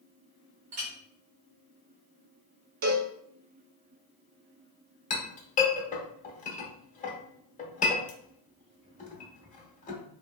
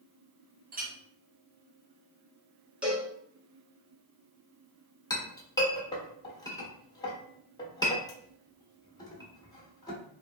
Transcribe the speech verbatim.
(no speech)